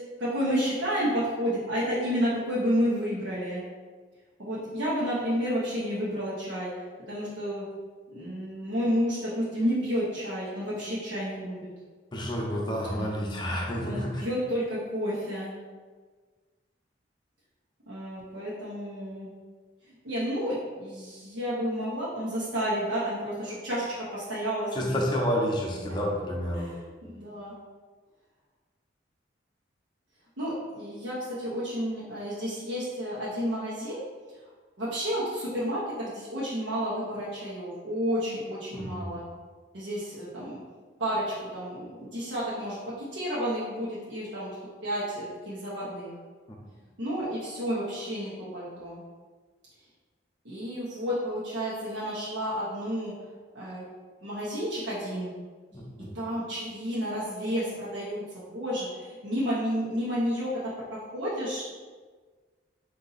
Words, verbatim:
какой мы считаем подходит, а это именно какой бы мы выбрали. Вот я бы, например, вообще не выбрала чай, потому что, м, мой муж, допустим, не пьет чай, он вообще чай не любит. Пришлось бы, да, налить. Он пьет только кофе. А, поэтому не, ну, я бы могла там заставить, да, там просто, чтобы чашечка постояла с Чисто ним. символически, да, к примеру. Да. Ну, я, кстати, очень, э, здесь есть, э, один магазин. Вообще, вот в супермаркетах здесь очень мало выбора чаев, очень-очень Мгм. мало. Здесь, э, там парочку, там десяток, может, пакетированных будет и там штук пять э, таких заварных. Мгм. Ну и всё, и вообще не то пальто. И вот, получается, я нашла одну, э, магазинчик один, и Мгм. там чаи на развес продаются. Боже, мимо ми мимо неё, когда проходишь